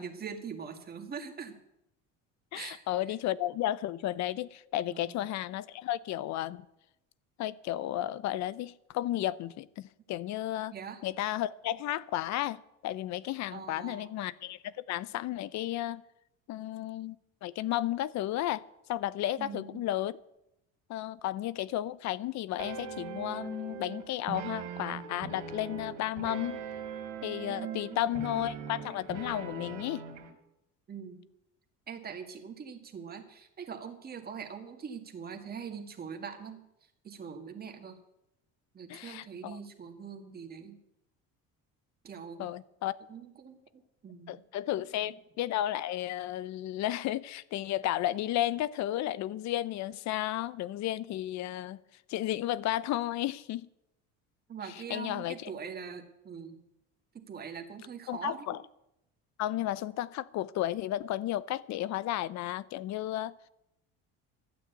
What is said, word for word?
Nghiệp duyên thì bỏ sớm. Ờ đi chùa đấy, giờ thử chùa đấy đi, tại vì cái chùa Hà nó sẽ hơi kiểu ờ, hơi kiểu ờ, gọi là gì, công nghiệp, kiểu như ờ, Thế á? người ta hơi khai thác quá à. Tại vì mấy cái Ờ, hàng quán ở bên ngoài thì người ta cứ bán sẵn mấy cái ờ, ừm, mấy cái mâm các thứ ấy, xong đặt lễ các thứ cũng ừm, lớn. Ờ, còn như cái chùa Phúc Khánh thì bọn em sẽ chỉ mua ừm, bánh kẹo hoa quả đặt lên ờ, ba mâm, thì ờ, tùy tâm thôi, quan trọng là tấm lòng của mình ý. ừm. Ê, tại vì chị cũng thích đi chùa ấy. Với cả ông kia có vẻ ông cũng thích đi chùa ấy. Thế hay đi chùa với bạn không? Đi chùa với mẹ cơ. Lần trước thấy Ờ, đi chùa Hương gì đấy. Kiểu rồi thôi, cũng cũng thử, ừm. thử thử xem, biết đâu lại ờ, lại tình yêu cảm lại đi lên các thứ, lại đúng duyên thì làm sao, đúng duyên thì ờ, chuyện gì cũng vượt qua thôi. Nhưng mà cái Anh nhỏ um, về cái chuyện tuổi là ừ, cái tuổi là cũng hơi xung khắc khó đấy. tuổi không, nhưng mà xung khắc khắc cuộc tuổi thì vẫn có nhiều cách để hóa giải mà, kiểu như